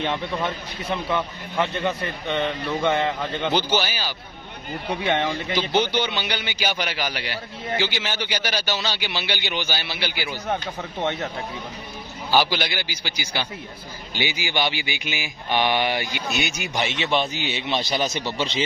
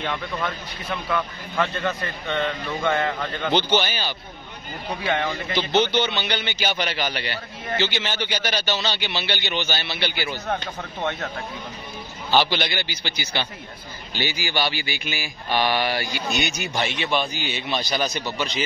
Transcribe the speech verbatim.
यहाँ पे तो हर किस्म का हर जगह से लोग आया है, हर जगह। बुध को आए आप? बुध को भी आया हूँ, लेकिन तो बुध और मंगल में क्या फर्क आ लगा है? क्योंकि मैं तो कहता रहता हूँ ना कि मंगल के रोज आए, मंगल के रोज का फर्क तो आ ही जाता है करीबन। आपको लग रहा है बीस पच्चीस का? ले जी अब आप ये देख लें, आ, ये, ये जी भाई के पास ही एक माशाल्लाह से बब्बर शेर